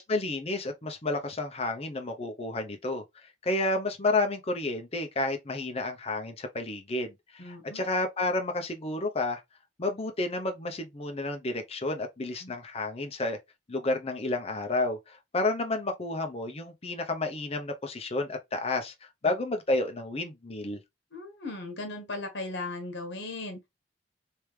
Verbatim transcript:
malinis at mas malakas ang hangin na makukuha nito. Kaya mas maraming kuryente kahit mahina ang hangin sa paligid. At Mm. saka para makasiguro ka, mabuti na magmasid muna ng direksyon at bilis ng hangin sa lugar ng ilang araw para naman makuha mo yung pinakamainam na posisyon at taas bago magtayo ng windmill. Hmm, ganun pala kailangan gawin.